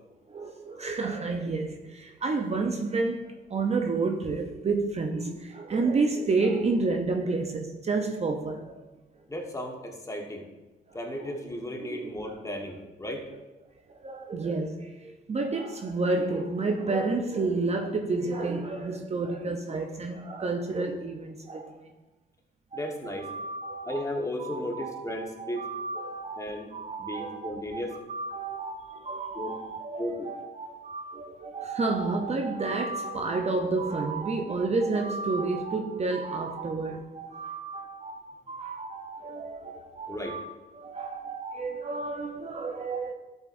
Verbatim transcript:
Yes, I once went on a road trip with friends and we stayed in random places just for fun. That sounds exciting. Family trips usually need more planning, right? Yes, but it's worth it. My parents loved visiting historical sites and cultural events with me. That's nice. I have also noticed friends trips and being spontaneous when supportive. Haha, but that's part of the fun. We always have stories to tell afterward. Right.